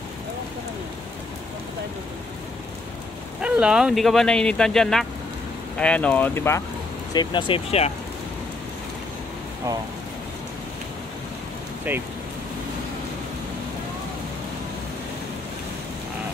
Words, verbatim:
Hello, hindi ka ba nainitan dyan, nak? Ayan o, di ba? Safe na safe siya. Oh. Safe.